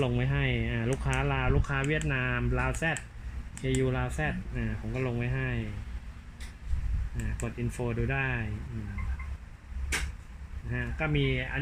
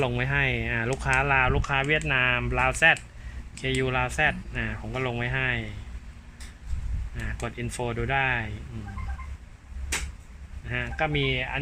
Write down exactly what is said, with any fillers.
ลงไว้ให้อ่าลูกค้าลาวลูกค้าเวียดนามลาวแซดเคยูลาวแซดอ่าผมก็ลงไว้ให้อ่ากด อินโฟ ดูได้นะฮะก็มี